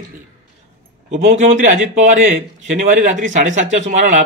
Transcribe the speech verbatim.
उपमुख्यमंत्री अजित पवार हे शनिवारी रात्री साडेसातच्या सुमाराला